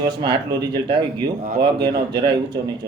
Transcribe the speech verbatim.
દિવસમાં આટલું રિઝલ્ટ આવી ગયું. પગ એનો જરાય ઊંચો નીચો